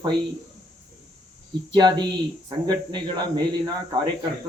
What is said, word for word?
five ಇತ್ಯಾದಿ ಸಂಘಟನೆಗಳ ಮೇಲಿನ ಕಾರ್ಯಕರ್ತರು